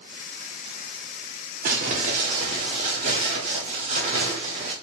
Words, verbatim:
(no speech)